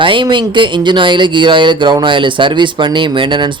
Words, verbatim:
டைமிங்க்கு engine oil, கீர் oil, ground oil service பண்ணி maintenance